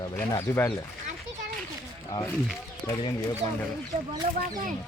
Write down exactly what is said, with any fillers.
બધાના અભિપ્રાય લે હા